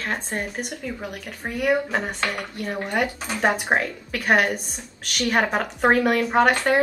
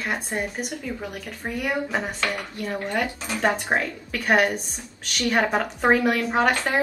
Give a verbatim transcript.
Kat said, this would be really good for you. And I said, you know what? That's great, because she had about three million products there.